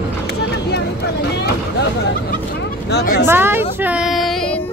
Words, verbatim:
Bye, train!